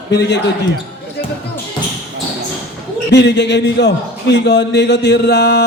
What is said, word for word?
Binigay ko G. Binigay kay Nico. Nico, Nico tira.